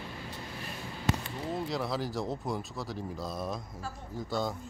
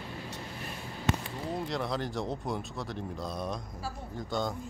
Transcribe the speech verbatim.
좋은 계란 할인점 오픈 축하드립니다. 일단